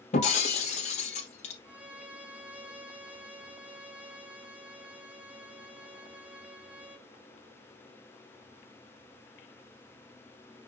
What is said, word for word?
(no speech)